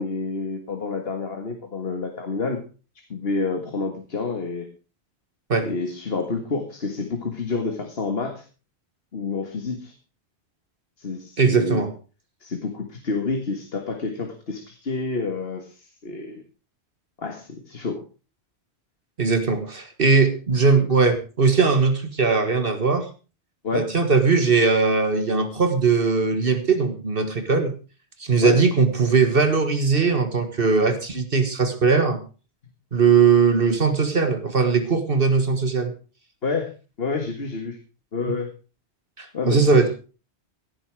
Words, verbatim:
Et pendant la dernière année, pendant le- la terminale, je pouvais euh, prendre un bouquin et, Ouais. et suivre un peu le cours, parce que c'est beaucoup plus dur de faire ça en maths ou en physique. C'est c'est- Exactement. c'est beaucoup plus théorique, et si t'as pas quelqu'un pour t'expliquer, euh, c'est ouais, c'est c'est chaud. Exactement. Et j'aime, ouais, aussi un autre truc qui a rien à voir. Euh, Ouais, tiens, t'as vu, j'ai, euh, il y a un prof de l'I M T, donc de notre école, qui nous a ouais, dit qu'on pouvait valoriser en tant qu'activité extrascolaire le, le centre social, enfin les cours qu'on donne au centre social. ouais, ouais, j'ai vu, j'ai vu. Ouais, ouais, ouais. Ouais, bah, Donc ça, ça va c'est être,